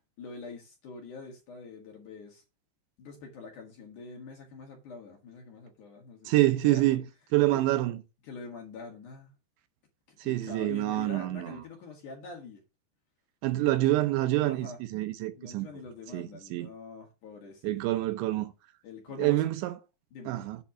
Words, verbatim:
lo de la historia de esta de Derbez respecto a la canción de Mesa que más aplauda, Mesa que más aplauda, no sé si Sí, sí, sí, recuerdas, que lo que, mandaron. que lo demandaron, ah, que Sí, sí, estaba sí, bien, no, era no, una canción que no. no conocía a nadie, Antes lo ayudan, los ayudan y, y ajá, se, y se, y lo se- ayudan y los Sí, sí, demandan, sí. no, El colmo, pobrecito, el colmo. el A colmo, mí me gusta. dime, Ajá.